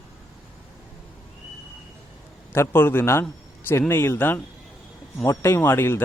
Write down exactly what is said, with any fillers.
தற்பொழுது நான் சென்னையில்தான் மொட்டை மாடியில்